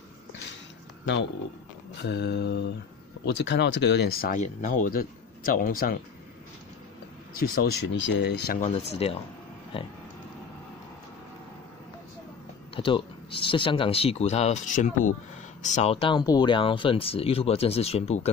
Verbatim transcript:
那我呃，我就看到这个有点傻眼，然后我就在网络上去搜寻一些相关的资料，哎，他就是香港矽谷，他宣布扫荡不良分子 ，YouTube 正式宣布跟。